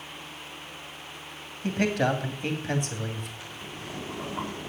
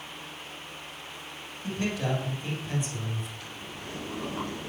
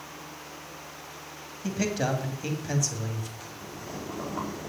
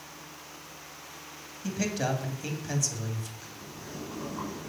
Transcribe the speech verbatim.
He picked up and ate pensively.